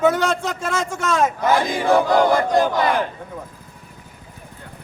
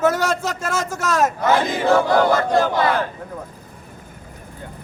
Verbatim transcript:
कडव्याचं करायचं काय? धन्यवाद.